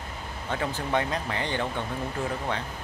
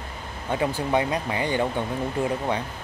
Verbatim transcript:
Ở trong sân bay mát mẻ vậy đâu cần phải ngủ trưa đâu các bạn.